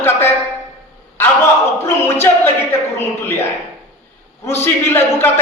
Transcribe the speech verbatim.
kate awa uprum mujat lagi te kurumutu liai. Krusi bil agu kate